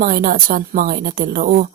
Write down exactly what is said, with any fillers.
mangai na chuan hmangai na tel ro u